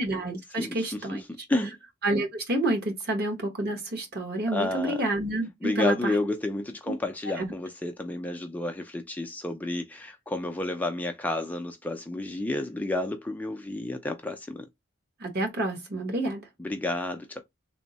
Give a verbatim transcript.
verdade, suas questões. Olha, eu gostei muito de saber um pouco da sua história. Muito Ah, obrigada, viu, pela obrigado eu, partilha gostei muito de compartilhar sincera. com você, também me ajudou a refletir sobre como eu vou levar a minha casa nos próximos dias. Obrigado por me ouvir e até a próxima. Até a próxima, obrigada. Obrigado, tchau.